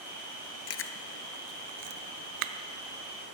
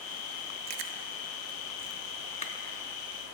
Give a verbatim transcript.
(no speech)